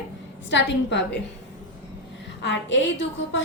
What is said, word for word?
Starting পাবে। আর এই দুঃখ